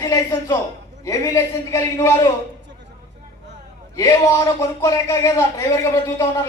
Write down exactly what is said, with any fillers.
Licence ఏవీ licence కలిగిన వారు ఏ వాహనం కొనుక్కోలేక కదా డ్రైవర్ గా బ్రతుకుతా ఉన్నారు.